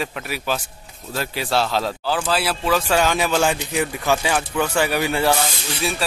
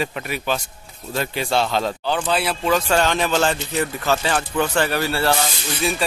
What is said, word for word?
पटरी के पास उधर कैसा हालत। और भाई यहाँ पूरब सराय आने वाला है, देखिए दिखाते हैं आज पूरब सराय का भी नजारा। उस दिन तक